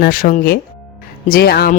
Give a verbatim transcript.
আপনার সঙ্গে যে আম